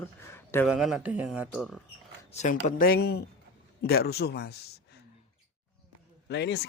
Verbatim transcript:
Dawangan ada yang ngatur. Yang penting nggak rusuh, Mas. Nah ini